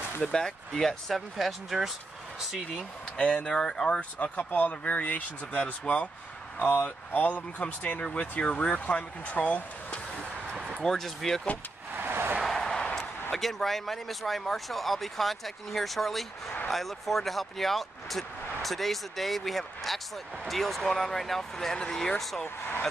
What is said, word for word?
In the back, you got seven passengers seating, and there are, are a couple other variations of that as well. Uh, all of them come standard with your rear climate control. Gorgeous vehicle. Again, Brian, my name is Ryan Marshall. I'll be contacting you here shortly. I look forward to helping you out. T today's the day. We have excellent deals going on right now for the end of the year, so